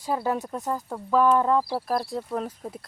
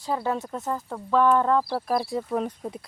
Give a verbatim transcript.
शारदांचं कसं असतं बारा प्रकारचे वनस्पती